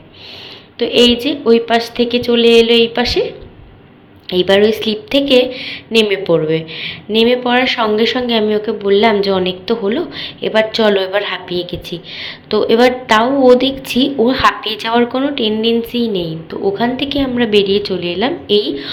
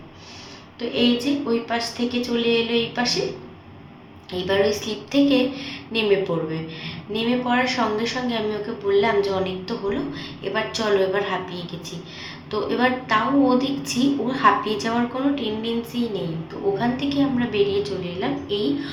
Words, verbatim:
তো এই যে ওই পাশ থেকে চলে এলো এই পাশে, এইবার ওই স্লিপ থেকে নেমে পড়বে। নেমে পড়ার সঙ্গে সঙ্গে আমি ওকে বললাম যে অনেক তো হলো, এবার চলো, এবার হাঁপিয়ে গেছি। তো এবার তাও ও দেখছি ওর হাঁপিয়ে যাওয়ার কোনো টেন্ডেন্সিই নেই। তো ওখান থেকে আমরা বেরিয়ে চলে এলাম এই